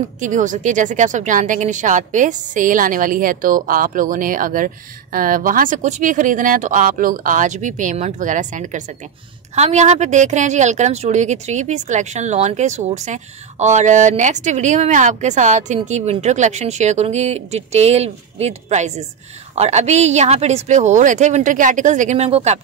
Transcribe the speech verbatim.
की भी हो सकती है। जैसे कि आप सब जानते हैं कि निशात पे सेल आने वाली है, तो आप लोगों ने अगर वहाँ से कुछ भी ख़रीदना है तो आप लोग आज भी पेमेंट वगैरह सेंड कर सकते हैं। हम यहाँ पे देख रहे हैं जी अलकरम स्टूडियो की थ्री पीस कलेक्शन लॉन के सूट्स हैं, और नेक्स्ट वीडियो में मैं आपके साथ इनकी विंटर कलेक्शन शेयर करूँगी डिटेल विद प्राइजेस। और अभी यहाँ पे डिस्प्ले हो रहे थे विंटर के आर्टिकल्स, लेकिन मैं उनको